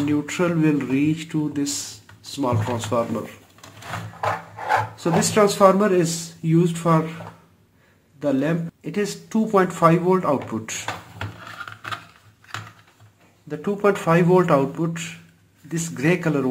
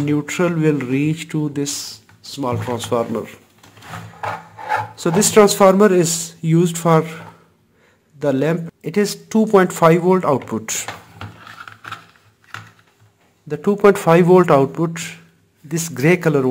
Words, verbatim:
neutral will reach to this small transformer. So this transformer is used for the lamp. It is two point five volt output. The two point five volt output, this gray color